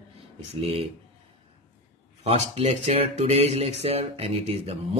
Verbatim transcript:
इसलिए first lecture, today's lecture, and it is the